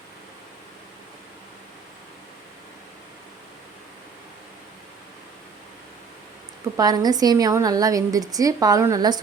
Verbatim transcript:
இப்போ பாருங்கள் சேமியாவும் நல்லா வெந்துருச்சு, பாலும் நல்லா